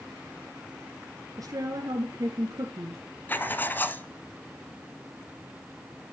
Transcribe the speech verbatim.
Estrella held a cake and cookies.